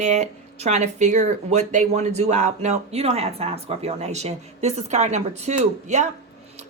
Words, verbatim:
trying to figure what they want to do out. No, you don't have time, Scorpio Nation. This is card number two. Yep.